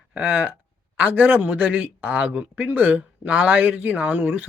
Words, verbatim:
அகர முதலி ஆகும். பின்பு நாலாயிரத்தி நானூறு